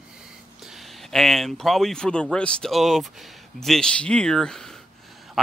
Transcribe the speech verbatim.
And probably for the rest of this year,